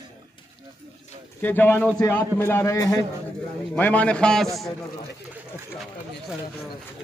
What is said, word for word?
के जवानों से हाथ मिला रहे हैं। मेहमान खास